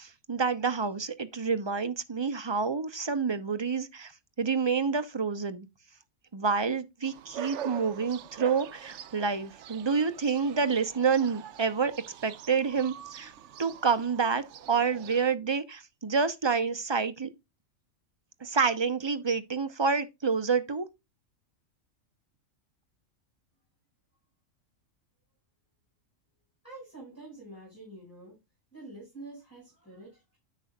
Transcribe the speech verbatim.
that the house. It reminds me how some memories remain the frozen while we keep moving through life. Do you think the listener n- ever expected him to come back, or were they just lying sil- silently waiting for closer to? I sometimes imagine, you know, the listeners has spirit